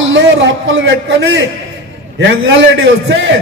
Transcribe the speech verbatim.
రప్పలు పెట్టుకొని ఎంగారెడ్డి వస్తే